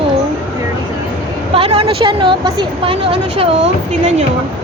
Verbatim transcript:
Oh. Paano ano siya, no? Pasi, paano ano siya, oh? Tingnan nyo.